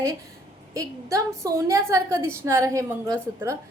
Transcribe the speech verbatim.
एकदम सोन्यासारखं दिसणारं हे मंगळसूत्र